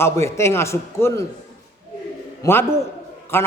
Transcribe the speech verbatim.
kabeh teh ngasupkeun madu